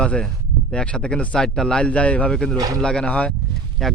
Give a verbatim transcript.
আছে। তো একসাথে কিন্তু চারটা লাইল যায়, এভাবে কিন্তু রসুন লাগানো হয়।